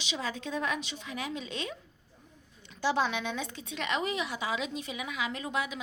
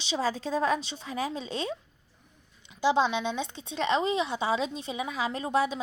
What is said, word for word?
نخش بعد كده بقى نشوف هنعمل ايه. طبعا انا ناس كتيرة قوي هتعارضني في اللي انا هعمله بعد ما